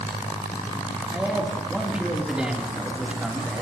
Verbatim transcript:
I have one video of the dance that was